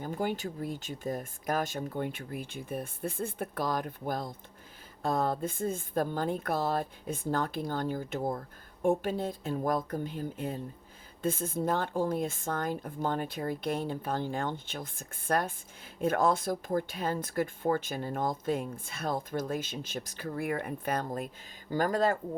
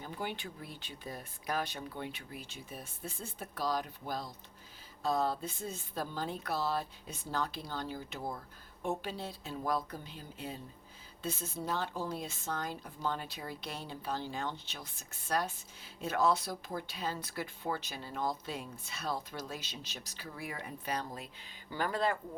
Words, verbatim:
I'm going to read you this. Gosh, I'm going to read you this. This is the God of wealth. Uh, this is the money God is knocking on your door. Open it and welcome him in. This is not only a sign of monetary gain and financial success, it also portends good fortune in all things, health, relationships, career, and family. Remember that word?